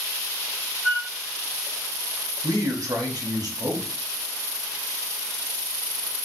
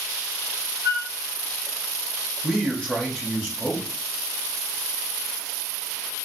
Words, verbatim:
We are trying to use both.